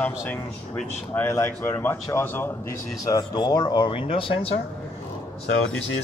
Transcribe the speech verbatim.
Something which I like very much also, this is a door or window sensor. So this is